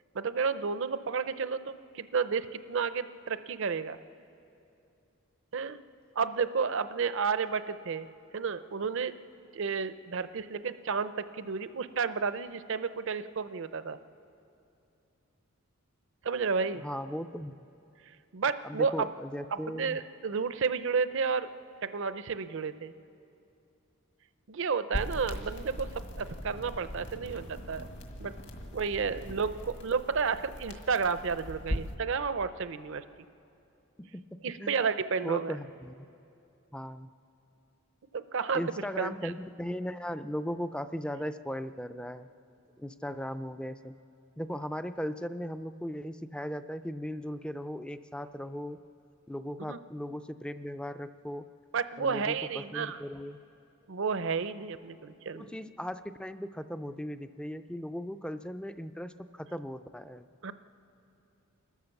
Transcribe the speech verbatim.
मैं तो कह रहा हूँ दोनों को पकड़ के चलो तो कितना देश कितना आगे तरक्की करेगा है। अब देखो अपने आर्यभट्ट थे है ना, उन्होंने धरती से लेकर चांद तक की दूरी उस टाइम बता दी जिस टाइम में कोई टेलीस्कोप नहीं होता था, समझ रहे भाई। हाँ वो तो बट वो अप, अपने रूट से भी जुड़े थे और टेक्नोलॉजी से भी जुड़े थे। ये होता है ना, बंदे को सब करना पड़ता है, ऐसे नहीं हो जाता है। बट वही है, लोग को लोग पता है आजकल इंस्टाग्राम से ज्यादा जुड़ गए, इंस्टाग्राम और व्हाट्सएप यूनिवर्सिटी इस पे ज्यादा डिपेंड हो गए। हाँ तो कहाँ इंस्टाग्राम कहीं ना यार लोगों को काफी ज्यादा स्पॉइल कर रहा है, इंस्टाग्राम हो गए सब। देखो हमारे कल्चर में हम लोग को यही सिखाया जाता है कि मिलजुल के रहो, एक साथ रहो, लोगों का लोगों से प्रेम व्यवहार रखो, बट वो है ही नहीं ना, वो है ही नहीं अपने कल्चर में। वो चीज आज के टाइम पे खत्म होती हुई दिख रही है कि लोगों को कल्चर में इंटरेस्ट अब खत्म होता है।